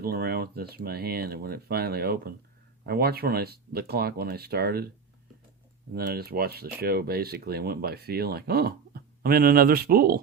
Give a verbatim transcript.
around with this in my hand, and when it finally opened, I watched when I the clock when I started, and then I just watched the show basically and went by feel like, oh, I'm in another spool.